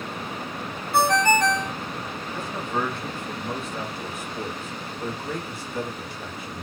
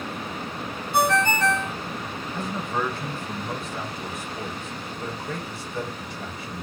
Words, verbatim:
Has an aversion for most outdoor sports, but a great aesthetic attraction